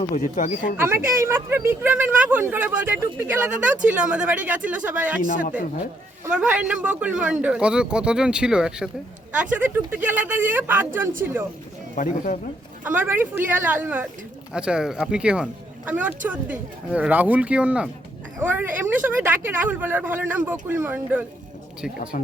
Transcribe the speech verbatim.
আমাকে এইমাত্র বিক্রমের মা ফোন করে বলছে টুকটি খেলা দাদাও ছিল আমাদের বাড়ি, গেছিল সবাই একসাথে। আমার ভাইয়ের নাম বকুল মণ্ডল। কত কতজন ছিল একসাথে? একসাথে টুকটি খেলাতে গিয়ে পাঁচজন ছিল। বাড়ি কোথায় আপনার? আমার বাড়ি ফুলিয়া লালমাঠ। আচ্ছা, আপনি কে হন? আমি ওর ছদ্দি। রাহুল কি ওর নাম? ওর এমনি সবাই ডাকে রাহুল বলে, ওর ভালো নাম বকুল মণ্ডল। ঠিক আছে।